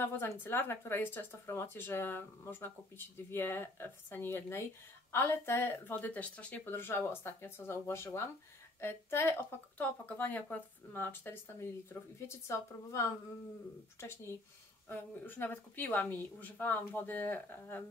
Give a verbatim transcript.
Woda micelarna, która jest często w promocji, że można kupić dwie w cenie jednej, ale te wody też strasznie podrożały ostatnio, co zauważyłam. Te opak to opakowanie akurat ma czterysta mililitrów i wiecie co, próbowałam wcześniej, już nawet kupiłam i używałam wody